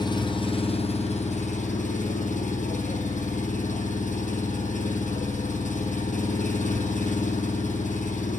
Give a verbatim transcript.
(no speech)